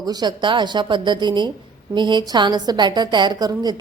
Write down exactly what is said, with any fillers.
बघू शकता अशा पद्धतीने मी हे छान असं बॅटर तयार करून घेतलं।